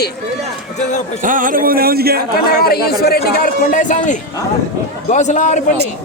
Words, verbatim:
ఈశ్వరెడ్డి గారు కొండస్వామి గోసలారిపల్లి